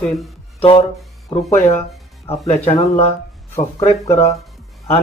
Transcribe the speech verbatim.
तर कृपया आपल्या चॅनलला सबस्क्राईब करा